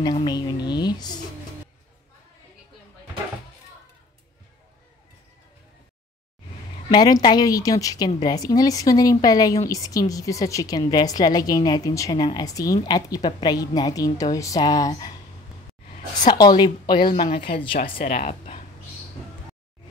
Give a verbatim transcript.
ng mayonnaise. Meron tayo dito yung chicken breast. Inalis ko na rin pala yung skin dito sa chicken breast. Lalagyan natin siya ng asin at ipapride natin to sa sa olive oil mga ka-Diyos sarap.